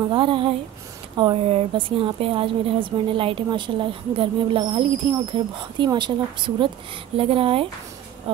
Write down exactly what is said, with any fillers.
मंगा रहा है। और बस यहाँ पे आज मेरे हस्बैंड ने लाइटें माशाल्लाह घर में लगा ली थी और घर बहुत ही माशाल्लाह खूबसूरत लग रहा है।